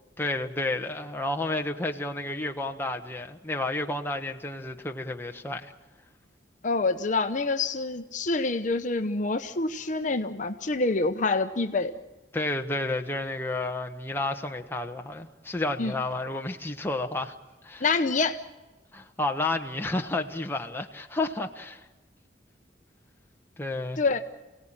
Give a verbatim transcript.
对的对的，然后后面就开始用那个月光大剑，那把月光大剑真的是特别特别的帅。呃，我知道那个是智力，就是魔术师那种吧，智力流派的必备。对的对的，就是那个尼拉送给他的吧，好像是叫尼拉嗯，吗？如果没记错的话。拉尼，啊，拉尼，哈哈，记反了，哈哈，对。对，